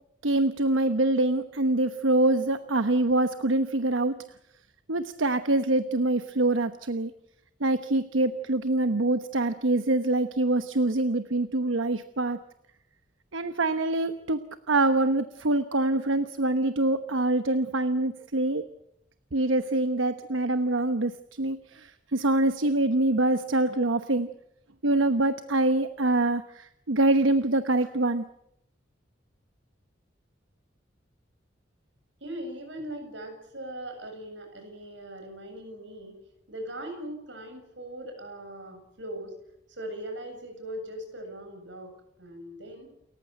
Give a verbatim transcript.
came to my building and they froze. I was couldn't figure out which staircase led to my floor actually. Like he kept looking at both staircases like he was choosing between two life paths. And finally took uh, one with full confidence only to uh, return five minutes late. Later saying that Madam Wrong Destiny. His honesty made me burst out laughing. You know, but I uh, guided him to the correct one. You even like that's uh, a re- re- uh, reminding me the guy who climbed four uh, floors so realized it was just the wrong block and then